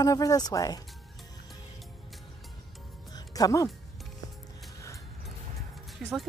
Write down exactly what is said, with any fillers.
on over this way. Come on. She's looking.